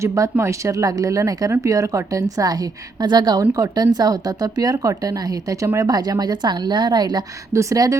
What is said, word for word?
अजिबात मॉइश्चर लागलेलं नाही, कारण प्युअर कॉटनचा आहे. माझा गाऊन कॉटनचा होता, तर प्युअर कॉटन आहे, त्याच्यामुळे भाज्या माझ्या चांगल्या राहिल्या. दुसऱ्या दिवशी